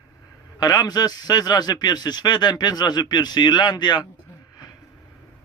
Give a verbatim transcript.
Ramzes sześć razy pierwszy Szwedem, pięć razy pierwszy Irlandia.